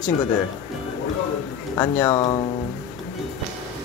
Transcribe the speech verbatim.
친구들 안녕.